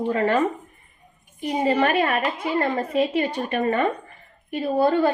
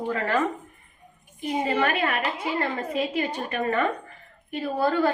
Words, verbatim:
ஊறணும். இந்த மாதிரி அரைச்சி நம்ம சேர்த்து வச்சுக்கிட்டோம்னா இது ஒரு